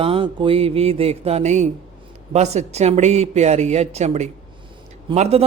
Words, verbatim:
ਤਾਂ ਕੋਈ ਵੀ ਦੇਖਦਾ ਨਹੀਂ, ਬਸ ਚਮੜੀ ਪਿਆਰੀ ਹੈ ਚਮੜੀ। ਮਰਦ ਦਾ